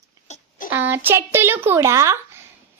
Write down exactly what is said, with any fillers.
చెట్టులు కూడా